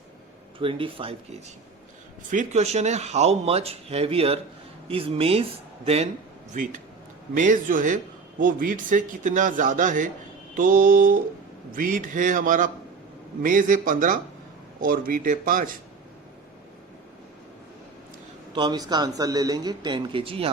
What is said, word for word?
twenty-five kilograms. Fifth question है how much heavier is मेज then wheat. मेज जो है वो व्हीट से कितना ज्यादा है, तो व्हीट है हमारा, मेज है पंद्रह और व्हीट है पांच, तो हम इसका आंसर ले लेंगे टेन के जी.